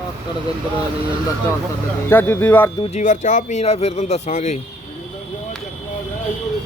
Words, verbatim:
ਚੱਜ ਦੀ ਵਾਰ ਦੂਜੀ ਵਾਰ ਚਾਹ ਪੀਣਾ ਫਿਰ ਤੈਨੂੰ ਦੱਸਾਂਗੇ।